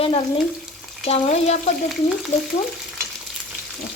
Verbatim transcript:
येणार नाही, त्यामुळे या पद्धतीने लसूण